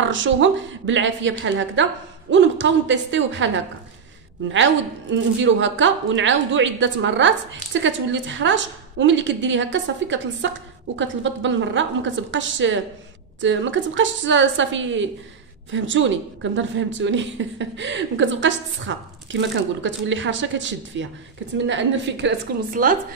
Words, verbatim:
نرشوهم بالعافيه بحال هكذا ونبقاو نتيستيو بحال هكا. نعاود نديرو هكا ونعاودو عده مرات حتى كتولي تحراش، وملي كديري هكا صافي كتلصق وكتلبط بالمره وما كتبقاش ما كتبقاش صافي. فهمتوني؟ كنظن فهمتوني. ما كتبقاش تسخى كما كنقولوا، كتولي حارشه كتشد فيها. كنتمنى ان الفكره تكون وصلات.